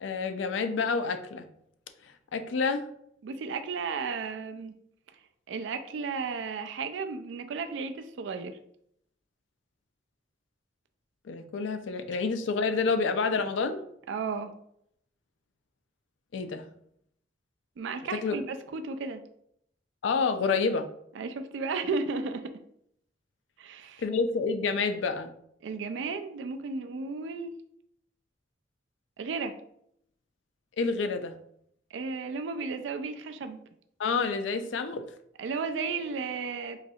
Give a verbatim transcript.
آه، جماد بقى وأكلة. أكلة. بصي الأكلة الأكلة حاجة بناكلها في العيد الصغير. بناكلها في الع- العيد الصغير ده اللي هو بيبقى بعد رمضان. اه، ايه ده؟ مع الكحك بتاكله. والبسكوت وكده. اه، غريبة. اي شفتي بقى. كده لسه ايه الجماد بقى؟ الجماد ممكن نقول غيرة. ايه الغيرة ده؟ آه، اللي هما بيلزقوا بيه الخشب. اه، اللي زي السمغ. اللي هو زي ال